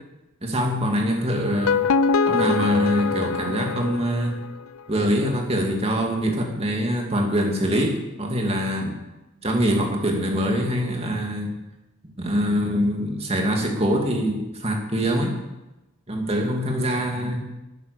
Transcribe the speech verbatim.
Sao còn anh em thợ ông nào mà kiểu cảm giác ông ờ, vừa ý hay các kiểu thì cho kỹ thuật đấy toàn quyền xử lý, có thể là cho nghỉ hoặc tuyển người mới, hay là ờ, xảy ra sự cố thì phạt tùy ông ấy, ông tới không tham gia